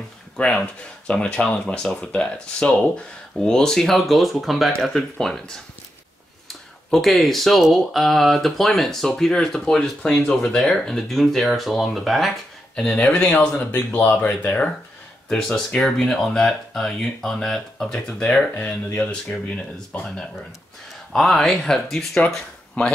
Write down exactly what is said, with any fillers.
ground. So I'm going to challenge myself with that. So we'll see how it goes. We'll come back after deployment. Okay, so uh, deployment. So Peter has deployed his planes over there, and the Doomsday Arcs along the back, and then everything else in a big blob right there. There's a Scarab unit on that uh, on that objective there, and the other Scarab unit is behind that ruin. I have deep struck